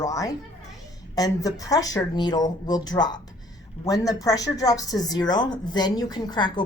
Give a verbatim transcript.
dry, and the pressure needle will drop. When the pressure drops to zero, then you can crack open